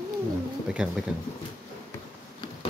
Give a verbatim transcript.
pegang pegang